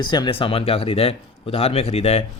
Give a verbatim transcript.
इससे हमने सामान क्या ख़रीदा है, उधार में ख़रीदा है,